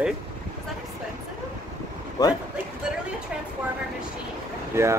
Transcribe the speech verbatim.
Right? Was that expensive? What? Like literally a transformer machine. Yeah.